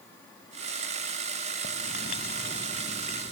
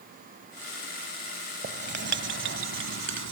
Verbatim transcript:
(no speech)